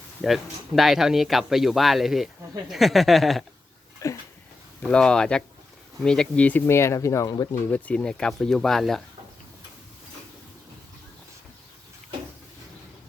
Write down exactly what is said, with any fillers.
เดี๋ยวได้เท่านี้กลับไปอยู่บ้านเลยพี่ รอจักมีจักยี่สิบเมตรนะพี่น้องเบิดนี้เบิดสินเนี่ยกลับไปอยู่บ้านแล้ว